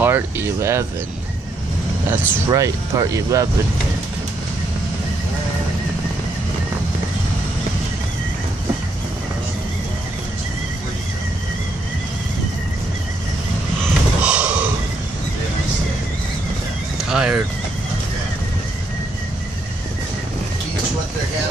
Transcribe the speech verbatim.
Part eleven. That's right, part eleven. Tired. Teach what they're